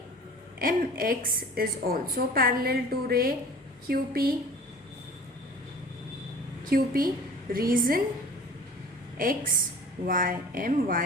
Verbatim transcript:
M X is also parallel to ray Q P. Q P, reason X, Y, M, Y